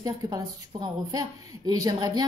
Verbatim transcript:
J'espère que par la suite je pourrai en refaire et j'aimerais bien